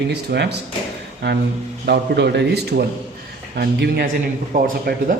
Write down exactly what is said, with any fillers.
is two amps and the output voltage is twelve, and giving as an input power supply to the